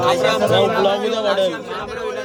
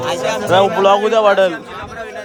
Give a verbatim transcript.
Blog उद्या वाढेल.